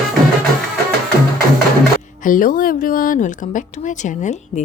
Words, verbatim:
Hello everyone, welcome back to my channel.